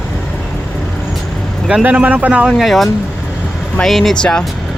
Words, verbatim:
Ganda naman ng panahon ngayon, mainit siya.